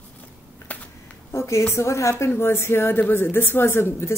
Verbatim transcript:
Okay, so what happened was here there was this was a this